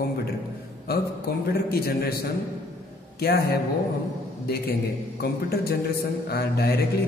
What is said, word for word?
Computer. अब computer की generation क्या है वो हम देखेंगे। Computer generation are directly